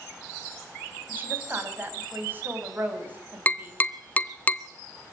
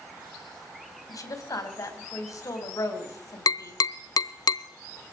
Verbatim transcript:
You should have thought of that before you stole the rose, said the bee.